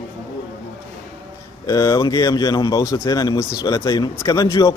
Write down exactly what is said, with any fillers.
wange amjana hamba uso tena ni musi swala tainu tsikanda njua